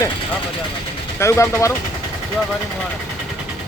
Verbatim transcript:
કયું ગામ તમારું?